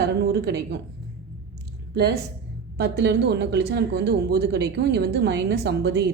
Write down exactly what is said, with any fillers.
அறநூறு கிடைக்கும். ப்ளஸ் பத்துலேருந்து ஒன்று கழிச்சா நமக்கு வந்து ஒம்பது கிடைக்கும். இங்கே வந்து மைனஸ் ஐம்பது